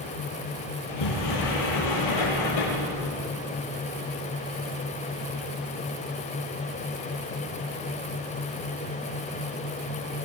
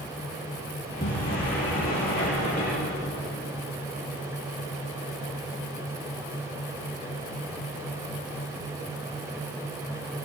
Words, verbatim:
(no speech)